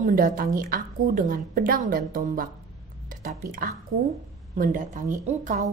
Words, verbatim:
mendatangi aku dengan pedang dan tombak, tetapi aku mendatangi engkau